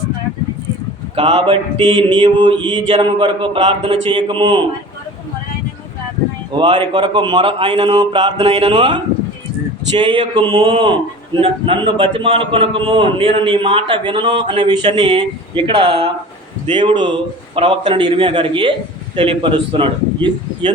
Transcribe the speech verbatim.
కాబట్టి నీవు ఈ జనము కొరకు ప్రార్థన చేయకము, వారి కొరకు మొర అయినను ప్రార్థన అయినను చేయకము, నన్ను బతిమాలు కొనకము, నేను నీ మాట వినను అనే విషయాన్ని ఇక్కడ దేవుడు ప్రవక్త నుండి ఇర్మియా గారికి తెలియపరుస్తున్నాడు.